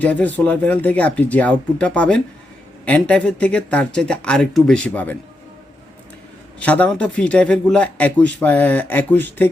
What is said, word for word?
টাইপের solar panel থেকে আপনি যে আউটপুটটা পাবেন এন টাইপের থেকে তার চাইতে আরেকটু বেশি পাবেন। সাধারণত পি টাইপেরগুলো একুশ একুশ থেকে